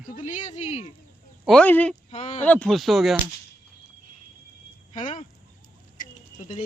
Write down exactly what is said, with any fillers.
ਤੁਤਲੀਏ ਸੀ ਓਏ ਸੀ ਹਾਂ ਇਹਦਾ ਫੁੱਸ ਹੋ ਗਿਆ ਹੈ ਨਾ ਤੁਤਲੀ